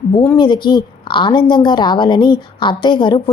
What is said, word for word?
భూమి మీదకి ఆనందంగా రావాలని అత్తయ్య గారు